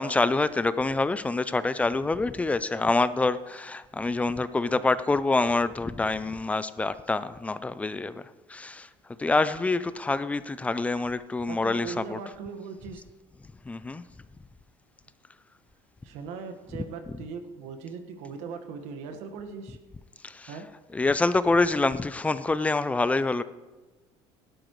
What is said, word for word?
চালু হয় সেরকমই হবে, সন্ধ্যে ছটায় চালু হবে, ঠিক আছে। আমার ধর আমি যেমন ধর কবিতা পাঠ করব, আমার ধর টাইম আসবে আটটা নটা বেজে যাবে। তুই আসবি, একটু থাকবি, তুই থাকলে আমার একটু আর মরালি তাহলে সাপোর্ট। আমার তুমি বলছিস, হুম হুম। সে নয় হচ্ছে, বাট তুই যে বলছিস যে তুই কবিতা পাঠ করবি, তুই রিহার্সাল করেছিস? হ্যাঁ। রিহার্সাল তো করেছিলাম, তুই ফোন করলি আমার ভালোই হলো।